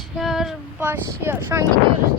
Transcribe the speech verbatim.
Başlıyor. Başlıyor. Şu an gidiyoruz.